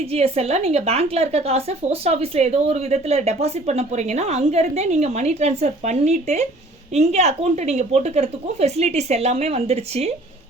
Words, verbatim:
ஜிஎஸ்எல்லாம் நீங்கள் பேங்க்கில் இருக்க காசை போஸ்ட் ஆஃபீஸில் ஏதோ ஒரு விதத்தில் டெபாசிட் பண்ண போகிறீங்கன்னா அங்கேருந்தே நீங்கள் மணி ட்ரான்ஸ்ஃபர் பண்ணிவிட்டு இங்கே அக்கௌண்ட்டு நீங்கள் போட்டுக்கிறதுக்கும் ஃபெசிலிட்டிஸ் எல்லாமே வந்துருச்சு.